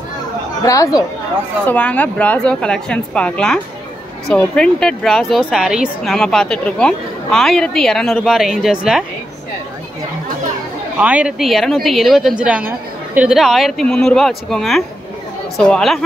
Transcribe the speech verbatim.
Brasso. So வாங்க brasso collections பார்க்கலாம். So printed brasso saris நம்ம பார்த்துட்ருக்கோம். ஆயிரத்தி இரநூறுபா ரேஞ்சஸில் ஆயிரத்தி இரநூத்தி எழுபத்தஞ்சுறாங்க, கிட்டத்தட்ட ஆயிரத்தி முந்நூறுபா வச்சுக்கோங்க. ஸோ அழகா